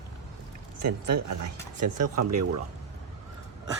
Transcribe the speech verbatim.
เซ็นเซอร์อะไรเซ็นเซอร์ความเร็วเหรอ